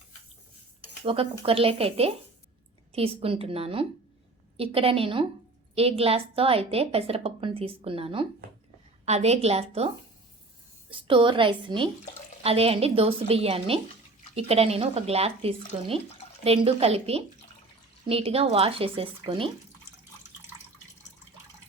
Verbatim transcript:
ఒక కుక్కర్లోకి అయితే తీసుకుంటున్నాను. ఇక్కడ నేను ఏ గ్లాస్తో అయితే పెసరపప్పుని తీసుకున్నాను అదే గ్లాస్తో స్టోర్ రైస్ని, అదే అండి దోస బియ్యాన్ని ఇక్కడ నేను ఒక గ్లాస్ తీసుకొని రెండు కలిపి నీట్గా వాష్ చేసేసుకొని